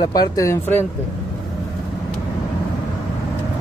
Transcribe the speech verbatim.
La parte de enfrente.